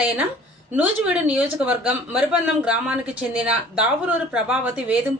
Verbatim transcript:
అయిన నూజివీడు నియోజకవర్గం మరిబందం గ్రామానికి చెందిన దావురూరు ప్రభావతి వేధింపు